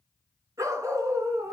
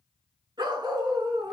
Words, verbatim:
(no speech)